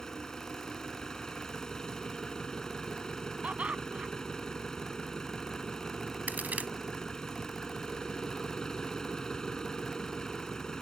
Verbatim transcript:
(no speech)